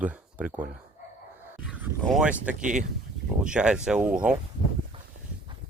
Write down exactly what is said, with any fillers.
Прикольно. Ось такий, виходить, угол.